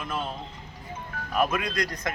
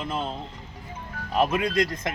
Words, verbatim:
అభివృద్ధి దిశగా